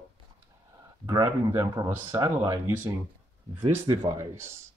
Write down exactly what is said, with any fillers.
grabbing them from a satellite using this device